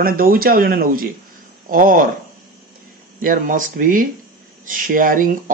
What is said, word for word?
जने दउचे आ जने नउचे और देयर मस्ट बी शेयरिंग